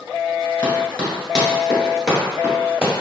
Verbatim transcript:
(no speech)